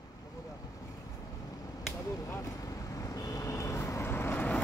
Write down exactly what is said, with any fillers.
Laburan.